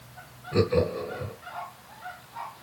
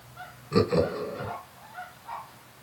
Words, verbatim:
(no speech)